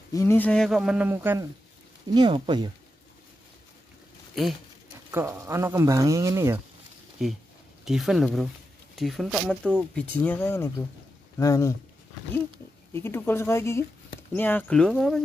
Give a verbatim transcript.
Ini saya kok menemukan ini apa ya? Eh, kok ono kembangnya ini ya? Eh, diven loh bro. Diven kok metu bijinya kayak ini bro. Nah nih, ini, ini tukul sekali gigi. Ini aglo apa?